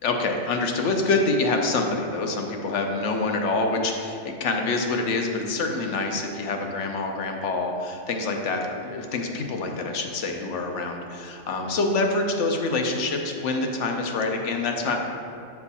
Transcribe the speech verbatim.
Okay, understood. Well, it's good that you have somebody though. Some people have no one at all, which it kind of is what it is, but it's certainly nice if you have a grandma, grandpa, things like that, uh, things, people like that, I should say, who are around. Um, so leverage those relationships when the time is right. Again, that's not